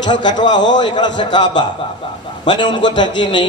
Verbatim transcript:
कटवा हो एक से काबा, मैंने उनको तरजीह नहीं